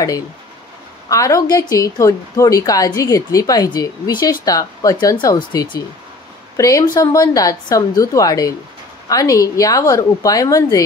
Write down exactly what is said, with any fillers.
वाढेल. आरोग्याची थो थोडी काळजी घेतली पाहिजे, विशेषतः पचन संस्थेची. प्रेम संबंधात समजूत वाढेल आणि यावर उपाय म्हणजे